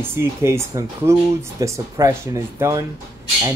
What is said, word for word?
C case concludes, the suppression is done, and